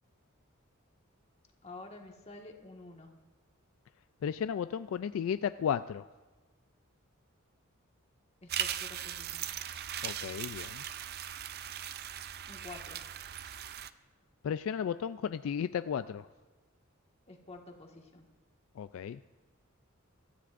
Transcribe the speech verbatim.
Ahora me sale un uno. Presiona botón con etiqueta cuatro. Esto quiero que Ok, bien. Un cuatro. Presiona el botón con etiqueta cuatro. Es cuarta posición. Ok.